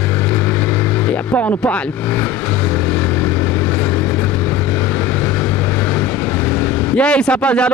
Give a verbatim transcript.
E é pau no palio. E é isso, rapaziada.